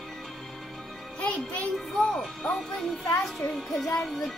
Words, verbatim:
Hey, Bank Vault, open faster because I have the